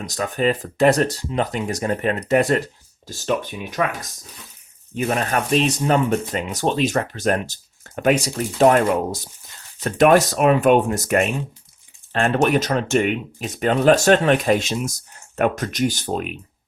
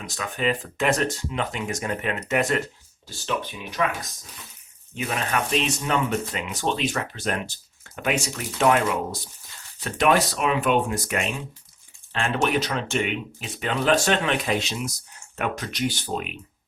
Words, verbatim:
stuff here for desert. Nothing is going to appear in the desert. Just stops you in your tracks. You're going to have these numbered things. What these represent are basically die rolls. So dice are involved in this game, and what you're trying to do is be on certain locations they'll produce for you.